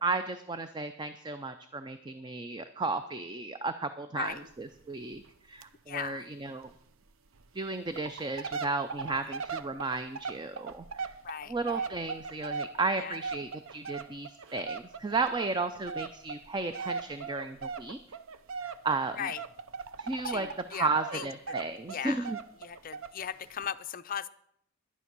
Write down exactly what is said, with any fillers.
I just wanna say thanks so much for making me coffee a couple Right. times this week, or, Yeah. you know, doing the dishes without me having to remind you. Right, Little right. things that you're like, "I Yeah. appreciate that you did these things," 'cause that way it also makes you pay attention during the week, um, Right. to, To like, the yeah, things positive that things. yeah. You have to you have to come up with some posi